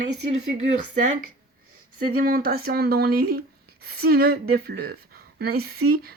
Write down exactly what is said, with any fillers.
Ici, le figure cinq, sédimentation dans les lits sinueux des fleuves. On a ici